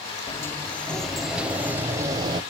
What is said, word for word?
(no speech)